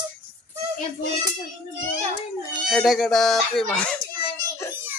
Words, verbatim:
এটা কেডা প্রেমা